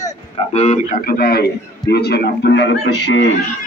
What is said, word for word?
কাদের কাকে দেয় দিয়েছেন আব্দুল্লাহ রব্বাসী।